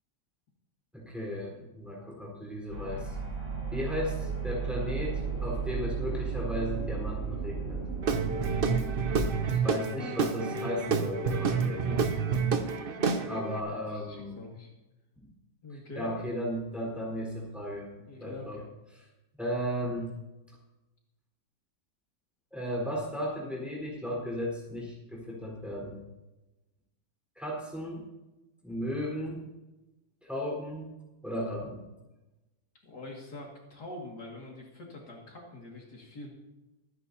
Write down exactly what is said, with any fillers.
Okay, mal gucken, ob du diese weißt. Wie heißt der Planet, auf dem es möglicherweise Diamanten regnet? Ich weiß nicht, was das heißen soll, Diamanten regnen. Aber, Weiß ich jetzt ähm, auch nicht. Okay. ja, okay, dann, dann, dann nächste Frage. Scheiß Ja, drauf. okay. Ähm, äh, was darf in Venedig laut Gesetz nicht gefüttert werden? Katzen, Möwen, Tauben oder Ratten? Oh, ich sag Tauben, weil wenn man die füttert, dann kacken die richtig viel.